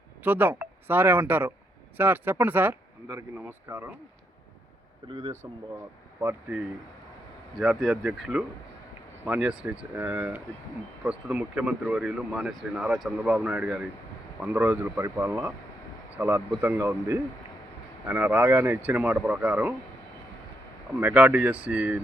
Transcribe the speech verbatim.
చూద్దాం సార్ ఏమంటారు. సార్ చెప్పండి సార్. అందరికీ నమస్కారం. తెలుగుదేశం పార్టీ జాతీయ అధ్యక్షులు మాన్యశ్రీ ప్రస్తుత ముఖ్యమంత్రి వర్యులు మాన్యశ్రీ నారా చంద్రబాబు నాయుడు గారి వంద రోజుల పరిపాలన చాలా అద్భుతంగా ఉంది. ఆయన రాగానే ఇచ్చిన మాట ప్రకారం మెగా డిఎస్సి